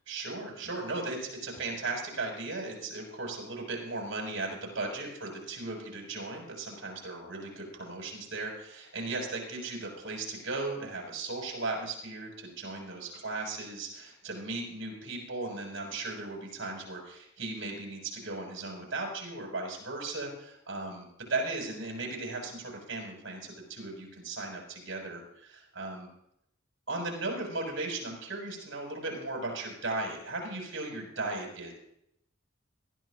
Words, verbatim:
Sure, sure. No, that's it's a fantastic idea. It's of course a little bit more money out of the budget for the two of you to join, but sometimes there are really good promotions there. And yes, that gives you the place to go, to have a social atmosphere, to join those classes, to meet new people. And then I'm sure there will be times where he maybe needs to go on his own without you, or vice versa. Um, but that is, and then maybe they have some sort of family plan so the two of you can sign up together. Um, on the note of motivation, I'm curious to know a little bit more about your diet. How do you feel your diet is?